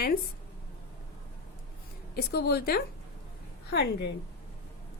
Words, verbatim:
Times इसको बोलते हैं हंड्रेड।